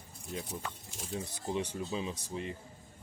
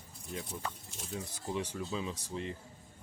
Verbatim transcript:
як от один з колись любимих своїх